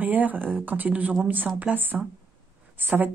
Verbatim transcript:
euh, quand ils nous auront mis ça en place. Hein. Ça va être